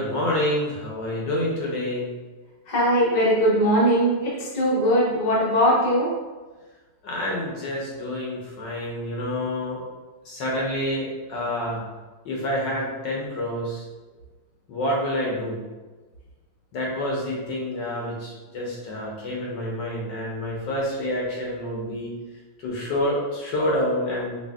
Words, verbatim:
Good morning. How are you doing today? Hi, very good morning. It's too good. What about you? I'm just doing fine. You know, suddenly, uh, if I had ten crores, what will I do? That was the thing uh, which just uh, came in my mind, and my first reaction would be to show, show down and